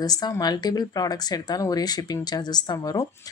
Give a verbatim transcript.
தான் multiple products எடுத்தாலும் ஒரே ஷிப்பிங் சார்ஜஸ் தான் வரும்.